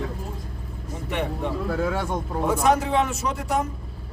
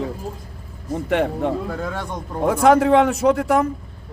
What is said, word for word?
Монтер, так. Перерізав провода. Олександр Іванович, що ти там?